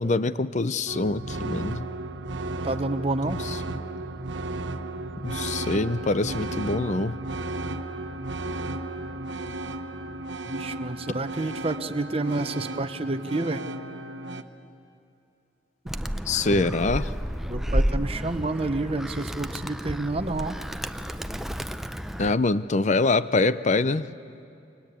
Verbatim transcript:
Vou dar minha composição aqui, mano. Tá dando bom não? Não sei, não parece muito bom não. Ixi, mano, será que a gente vai conseguir terminar essas partidas aqui, velho? Será? Meu pai tá me chamando ali, velho. Não sei se eu vou conseguir terminar não. Ah, mano, então vai lá, pai é pai, né?